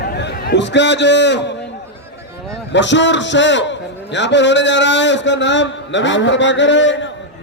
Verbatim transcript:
उसका जो मशहूर शो यहाँ पर होने जा रहा है उसका नाम नवीन प्रभाकर है।